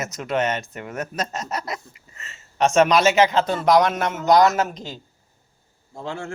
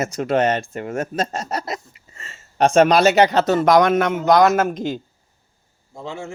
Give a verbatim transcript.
ছোট হয়ে আসছে, বুঝলেন না? আচ্ছা, মালেকা খাতুন, বাবার নাম বাবার নাম কি? বাবার নাম